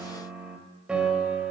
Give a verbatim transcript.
(no speech)